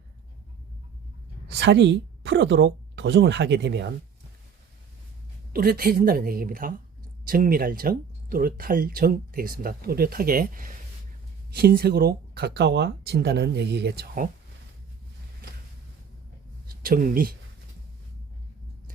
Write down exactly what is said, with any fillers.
살이 풀어도록 도정을 하게 되면 또렷해진다는 얘기입니다. 정밀할 정, 또렷할 정 되겠습니다. 또렷하게 흰색으로 가까워진다는 얘기겠죠. 정미.